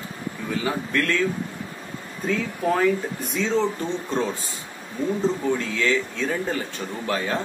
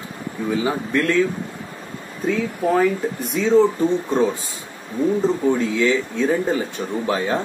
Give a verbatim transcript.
You will not believe, three point zero two crores, மூன்று கோடியே இரண்டு லட்சம் ரூபாயா